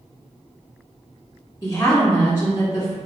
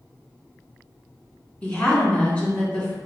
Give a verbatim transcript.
He had imagined that the